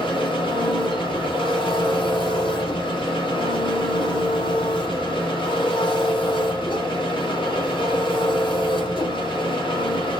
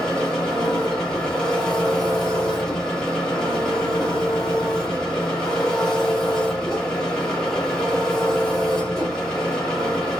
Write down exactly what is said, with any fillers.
(no speech)